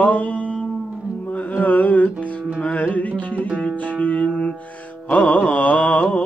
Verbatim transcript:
etmek için